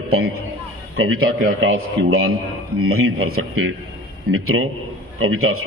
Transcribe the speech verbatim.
पंख कविता के आकाश की उड़ान नहीं भर सकते। मित्रों, कविता